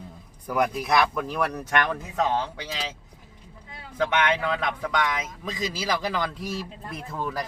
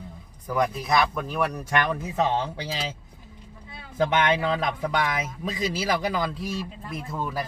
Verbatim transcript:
สวัสดีครับวันนี้วันเช้าวันที่สองเป็นไงสบายนอนหลับสบายเมื่อคืนนี้เราก็นอนที่ บี ทู นะครับ